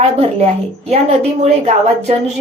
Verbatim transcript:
भरले आहे. या नदीमुळे गावात जनजीवन